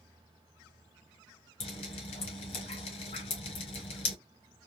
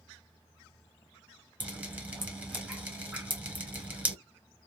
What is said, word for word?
(no speech)